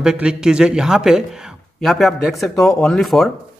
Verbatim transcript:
पे क्लिक कीजिए। यहाँ पे यहाँ पे आप देख सकते हो ओनली फॉर